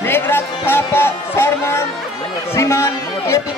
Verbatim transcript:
Meghraj Thapa Sharma Shriman